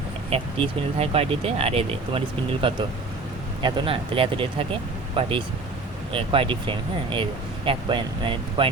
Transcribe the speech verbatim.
একটি স্পিন্ডেল থাকে কয়টিতে, আর এদের তোমার স্পিন্ডেল কত এত না, তাহলে এতটি থাকে কয়টি কয়টি ফ্রেম, হ্যাঁ এই এক পয়েন্ট মানে পয়েন্ট